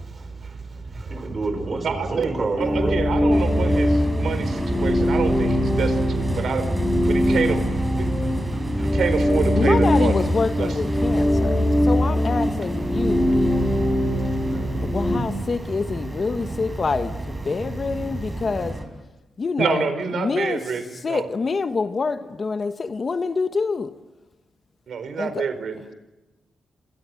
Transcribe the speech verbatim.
You can do it once no, on the Zoom call. Again, I don't know what his money situation. I don't think he's destitute, but I, but he can't, he can't afford to pay. Nobody was working That's with cancer, so I'm asking you, well, how sick is he? Really sick, like bedridden? Because you know, no, no, he's not bedridden. Sick no. Men will work during they sick. Women do too. No, he's not bedridden.